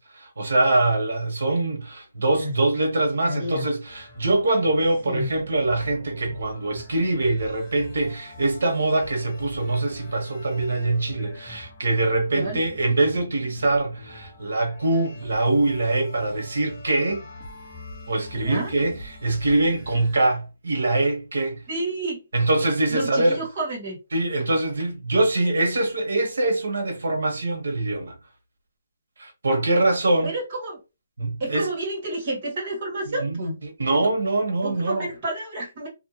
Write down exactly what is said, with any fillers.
O sea, la- son dos, dos letras más. María. Entonces, yo cuando veo, por Sí. ejemplo, a la gente que cuando escribe y de repente esta moda que se puso, no sé si pasó también allá en Chile, que de Ajá. repente en vez de utilizar la Q, la U y la E para decir que, o escribir ¿Ya? que, escriben con K y la E que. Sí, Entonces dices, los a ver, chiquillos jóvenes. sí, entonces di- yo sí, esa es, esa es una deformación del idioma. ¿Por qué Pero razón? es como, es como Es, bien inteligente esa deformación, pues. no, no, no, Porque son no. menos palabras.